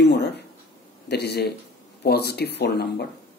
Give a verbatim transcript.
order, that is a positive whole number.